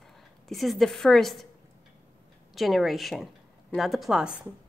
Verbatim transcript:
This is the first generation, not the plus.